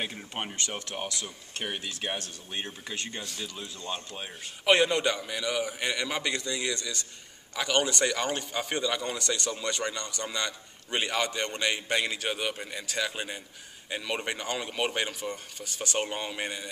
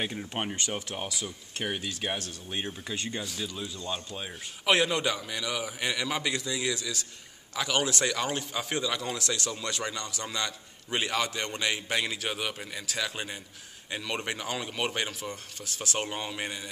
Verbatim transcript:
taking it upon yourself to also carry these guys as a leader, because you guys did lose a lot of players. Oh yeah, no doubt, man. Uh, and, and my biggest thing is is I can only say I only I feel that I can only say so much right now, because I'm not really out there when they banging each other up and, and tackling and and motivating. I only can motivate them for, for for so long, man. And,